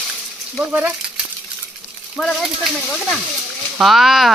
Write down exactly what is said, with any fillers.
बघ बरं मला काय दिसत नाही बघ ना. हा